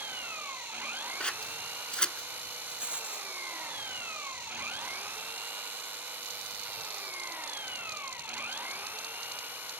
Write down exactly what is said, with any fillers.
(no speech)